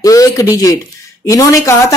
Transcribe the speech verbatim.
एक डिजिट। इन्होंने कहा था